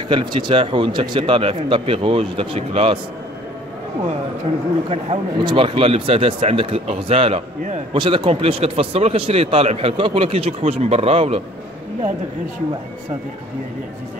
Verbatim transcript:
كان الافتتاح وانت كنتي طالع في الطابي غوج داكشي كلاس وتنقولوا كنحاولوا وتبارك الله اللبسات هاست عندك غزاله. واش هذا كومبلي واش كتفصل ولا كتشري طالع بحال هكاك ولا كيجوك حوايج من برا ولا؟ لا هذاك غير شي واحد صديق ديالي عزيز